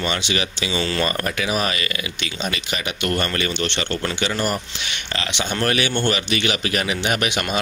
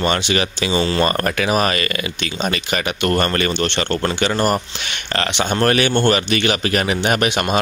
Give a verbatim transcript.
මානසිකත්වයෙන් උන් වැටෙනවා. ඉතින් අනික් අයටත් ඌ හැම වෙලේම දෝෂාරෝපණ කරනවා. හැම වෙලේම ඌ වැරදි කියලා අපි කියන්නේ නැහැ. හැබැයි සමහර